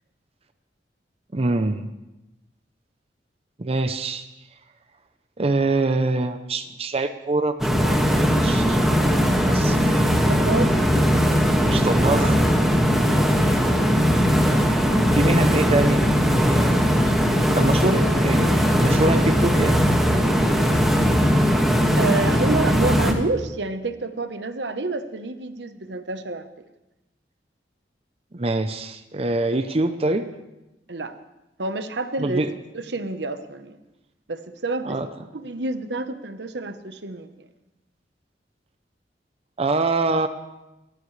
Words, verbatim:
امم ماشي. آه مش مش لعيب كورة، مش ممثل، مش طباخ. دي مهن ايه تاني؟ طب مشهور يعني، مشهورة في تيك توك يعني. آه هو هو معلوش يعني تيك توك، هو بينزل عليه بس ليه فيديوز بتنتشر على التيك توك. ماشي. آه يوتيوب طيب؟ لا، هو مش حد اللي في بي... السوشيال ميديا اصلا يعني، بس بسبب اه اسمه طب. فيديوز بتاعته بتنتشر على السوشيال ميديا يعني. اه